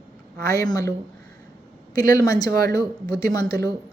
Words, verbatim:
ఆయమ్మలు, పిల్లలు మంచివాళ్ళు, బుద్ధిమంతులు,